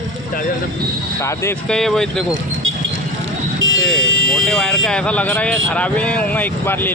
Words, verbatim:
साथ ही इसका ये वो देखो मोटे वायर का ऐसा लग रहा है खराब ही नहीं होगा एक बार ले